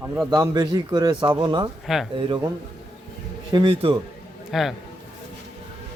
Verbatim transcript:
আমরা দাম বেশি করে চাবো না, হ্যাঁ এইরকম সীমিত। হ্যাঁ